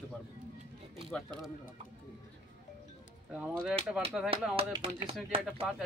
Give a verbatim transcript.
পারবো এই বার্তাটা আমি রাখবো। আমাদের একটা বার্তা থাকলে আমাদের পঞ্চায়েত সমিতি একটা পার্ক